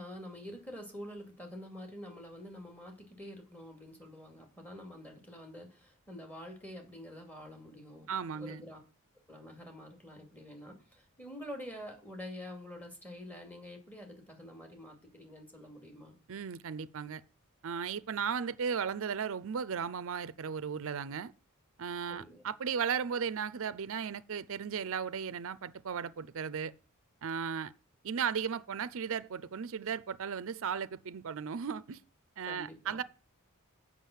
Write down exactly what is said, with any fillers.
நம்ம இருக்கிற சூழலுக்கு தகுந்த மாதிரி நம்மளை வந்து நம்ம மாற்றிக்கிட்டே இருக்கணும் அப்படின்னு சொல்லுவாங்க. அப்போ தான் நம்ம அந்த இடத்துல வந்து அந்த வாழ்க்கை அப்படிங்கிறத வாழ முடியும். ஆமாங்க. ஒரு கிராமமா இருக்கலாம், நகரமா இருக்கலாம், எப்படி வேணா. உங்களுடைய உடைய, உங்களோட ஸ்டைல நீங்க எப்படி அதுக்கு தகுந்த மாரி மாத்திக்கிறீங்கன்னு சொல்ல முடியுமா? ம். கண்டிப்பாங்க. ஆ இப்ப நான் வந்துட்டு வளர்ந்ததெல்லாம் ரொம்ப கிராமமா இருக்கிற ஒரு ஊர்ல தாங்க. ஆ சரிங்க. அப்படி வளரும்போது என்ன ஆகுது அப்படின்னா, எனக்கு தெரிஞ்ச எல்லா உடையும் என்னன்னா, பட்டு பாவாடை போட்டுக்கிறது. ஆ இன்னும் அதிகமா போனா சுடிதார் போட்டுக்கணும். சுடிதார் போட்டாலும் வந்து சாலுக்கு பின் பண்ணணும். அ கண்டிப்பா. அந்த